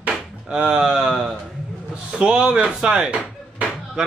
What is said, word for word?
स्व व्यवसाय